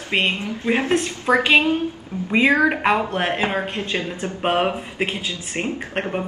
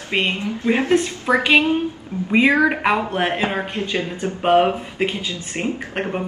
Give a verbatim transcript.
being, we have this freaking weird outlet in our kitchen that's above the kitchen sink, like above